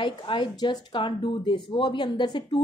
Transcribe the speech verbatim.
like I just can't do this, वो अभी अंदर से टूट